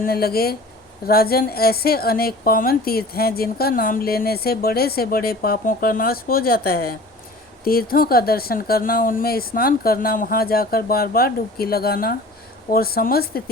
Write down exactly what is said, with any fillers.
कहने लगे, राजन, ऐसे अनेक पावन तीर्थ हैं जिनका नाम लेने से बड़े से बड़े पापों का नाश हो जाता है। तीर्थों का दर्शन करना, उनमें स्नान करना, वहां जाकर बार बार डुबकी लगाना और समस्त